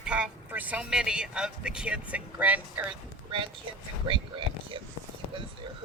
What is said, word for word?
path for so many of the kids and grand or grandkids and great grandkids. He was